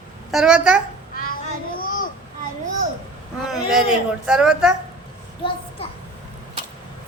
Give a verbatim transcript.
తర్వాత very good. తర్వాత